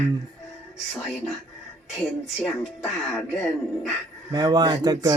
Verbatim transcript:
所以呢天降大任啊แม้ว่าจะเกิด